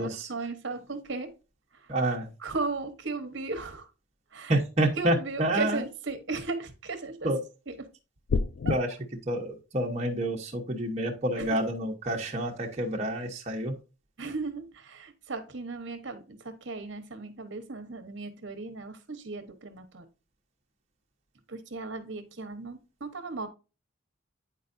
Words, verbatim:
Eu sonho, sabe com o quê? Hã. Com Kill Bill. Kill Bill que a gente se que a gente Tu assistiu. tu acha que tua tua mãe deu soco de meia polegada no caixão até quebrar e saiu? Só que na minha cabe só que aí nessa minha cabeça, nessa minha teoria, né, ela fugia do crematório. Porque ela via que ela não não estava morta.